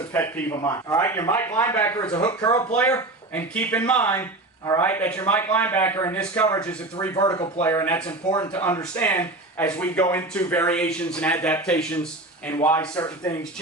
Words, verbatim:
a pet peeve of mine. All right, your Mike linebacker is a hook curl player, and keep in mind, all right, that your Mike linebacker in this coverage is a three vertical player, and that's important to understand as we go into variations and adaptations and why certain things change.